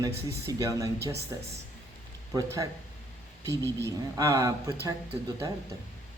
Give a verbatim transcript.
Nagsisigaw ng justice. Protect P B B. Ah, protect Duterte.